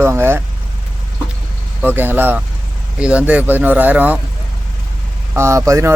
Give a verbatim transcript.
வாங்க. ஓகேங்களா, இது வந்து பதினோராயிரம் பதினோரு